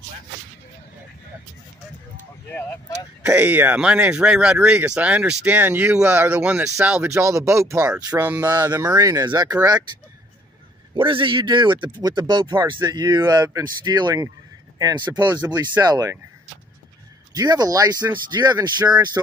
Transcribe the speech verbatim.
Hey, uh, my name's Ray Rodriguez. I understand you uh, are the one that salvage all the boat parts from uh, the marina. Is that correct? What is it you do with the with the boat parts that you uh, have been stealing and supposedly selling? Do you have a license? Do you have insurance to